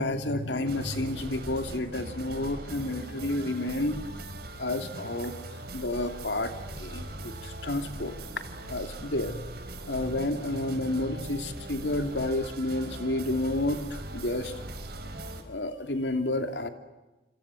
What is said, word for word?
as a time machine because it does not necessarily remind us of the part it transports us there. Uh, when a memory is triggered by smells, we do not just uh, remember